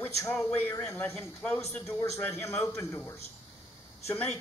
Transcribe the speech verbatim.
which hallway you're in. Let him close the doors. Let him open doors. So many